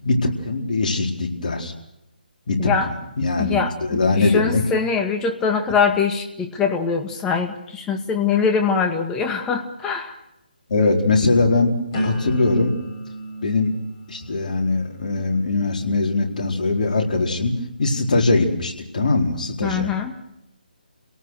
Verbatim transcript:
Bir takım değişiklikler. Bir takım. Ya Yani ya mesela ne demek? düşünsene vücutta ne kadar değişiklikler oluyor bu sayede. Düşünsene nelere mal oluyor. Evet, mesela ben hatırlıyorum. Benim işte yani e, üniversite mezuniyetten sonra bir arkadaşım bir staja gitmiştik, tamam mı? Hı Staja. hı.